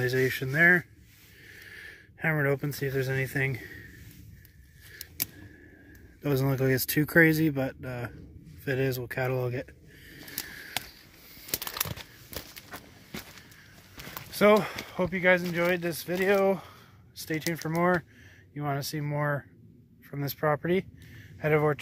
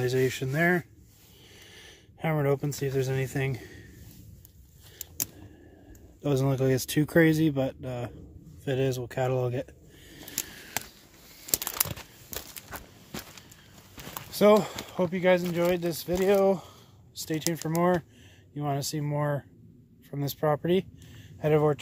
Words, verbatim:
there. Hammer it open, see if there's anything. Doesn't look like it's too crazy, but uh, if it is, we'll catalog it. So, hope you guys enjoyed this video. Stay tuned for more. You want to see more from this property, head over to